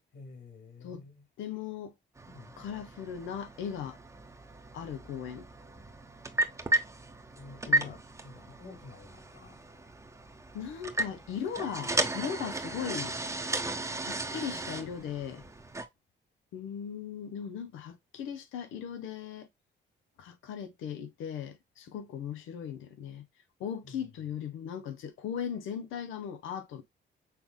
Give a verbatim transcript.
とってもカラフルな絵がある公園。なんか色が色がすごいはっきりした色で、うーんでもなんかはっきりした色で描かれていてすごく面白いんだよね。大きいというよりもなんかぜ公園全体がもうアート